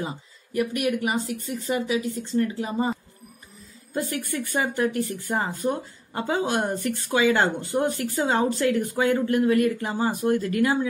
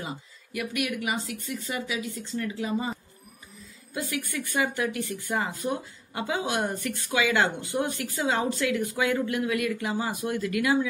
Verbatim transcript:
எப்படி எடுக்கலாம்? Six six R thirty சிக்ஸ்னு எடுக்கலாமா? இப்போ சிக்ஸ் சிக்ஸ் ஆர் தேர்ட்டி சிக்ஸா? ஸோ அப்போ சிக்ஸ் ஸ்கொயர்ட் ஆகும். So six out side square ரூட்ல இருந்து வெளியே எடுக்கலாமா? ஸோ இது டினாமினேட்டர்